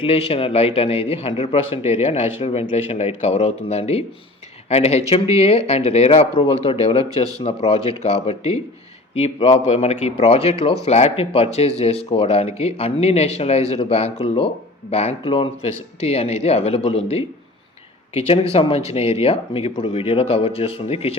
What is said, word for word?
Ventilation light అనేది hundred percent area natural ventilation light cover అవుతుందండి. And HMDA and RERA అప్రూవల్తో develop చేస్తున్న project కాబట్టి ఈ ప్రా మనకి ఈ ప్రాజెక్ట్లో ఫ్లాట్ని పర్చేజ్ చేసుకోవడానికి అన్ని నేషనలైజ్డ్ బ్యాంకుల్లో బ్యాంక్ లోన్ ఫెసిలిటీ అనేది అవైలబుల్ ఉంది. కిచెన్కి సంబంధించిన ఏరియా మీకు ఇప్పుడు వీడియోలో కవర్ చేస్తుంది. కిచెన్